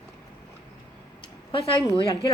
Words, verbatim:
เพราะไส้หมูอย่างที่